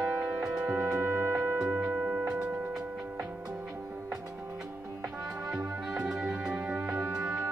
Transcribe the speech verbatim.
(no speech)